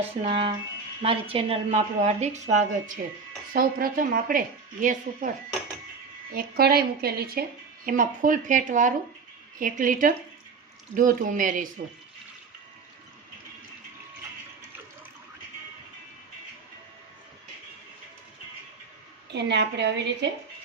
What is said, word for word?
મારી ચેનલમાં આપણું હાર્દિક સ્વાગત છે। સૌ પ્રથમ આપણે ગેસ ઉપર એક કઢાઈ મૂકેલી છે, એમાં ફૂલ ફેટવાળું એક લીટર દૂધ ઉમેરીશું। એને આપણે આવી રીતે